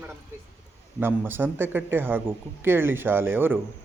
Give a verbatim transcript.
ನಮ್ಮ ಸಂತೆಕಟ್ಟೆ ಹಾಗೂ ಕುಕ್ಕೇಹಳ್ಳಿ ಶಾಲೆಯವರು